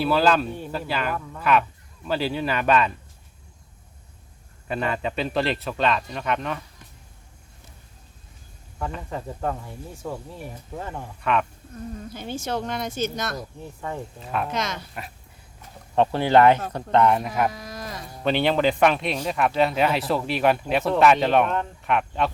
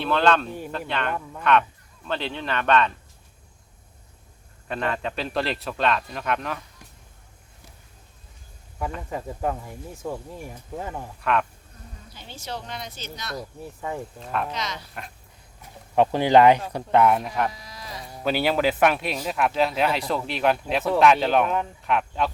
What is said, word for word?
มีหมอลำสักอย่างครับมาเด่นอยู่หน้าบ้านก็น่าจะเป็นตัวเลขโชคลาภนะครับเนาะฟันนักสัตว์จะต้องให้มีโชคมีอย่างตัวเนาะครับให้มีโชคนั่นน่ะสิเนาะมีไส้ครับค่ะขอบคุณหลายๆคุณตานะครับวันนี้ยังไม่ได้ฟังเพลงด้วยครับเดี๋ยวเดี๋ยวให้โชคดีก่อนเดี๋ยวคุณตาจะลองครับเอา